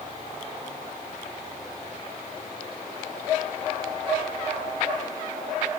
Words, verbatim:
(no speech)